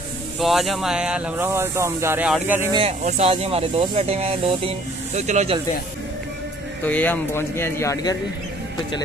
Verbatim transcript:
तो आज हम आए हैं लमरावाल, तो हम जा रहे हैं आर्ट गैलरी में और साथ ही हमारे दोस्त बैठे हुए हैं दो तीन, तो चलो चलते हैं। तो ये हम पहुंच गए हैं जी आर्ट गैलरी, तो चले